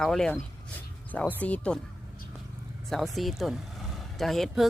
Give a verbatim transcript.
เสาแล้วนี่เสาสี่ต้นเสาสี่ต้นจะเฮ็ดเพิ่ง